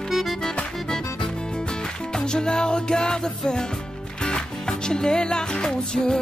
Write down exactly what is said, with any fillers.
Quand je la regarde faire, j'ai les larmes aux yeux.